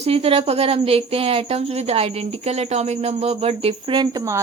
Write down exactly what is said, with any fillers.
दूसरी तरफ अगर हम देखते हैं atoms with identical atomic number but different mass